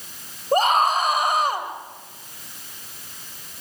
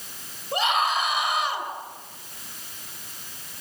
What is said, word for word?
(no speech)